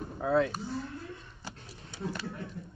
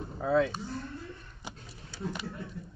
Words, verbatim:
All right.